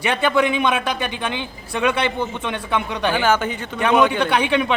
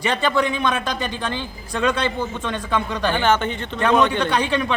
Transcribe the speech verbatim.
ज्या त्या परीने मराठा त्या ठिकाणी सगळं काही पोचवण्याचं काम करत आहे. त्यामुळे तिथं काही कमी